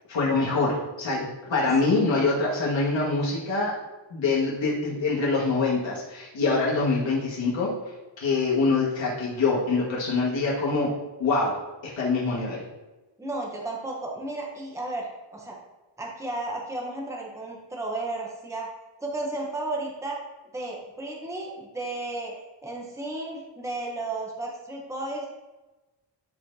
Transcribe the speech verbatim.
fue lo mejor. O sea, para mí no hay otra, o sea, no hay una música de, de, de, entre los noventas y ahora el dos mil veinticinco que uno, o sea, que yo en lo personal diga como, wow, está al mismo nivel. No, yo tampoco. Mira, y a ver, o sea, aquí, aquí vamos a entrar en controversia. ¿Tu canción favorita de Britney, de N Sync, de los Backstreet Boys?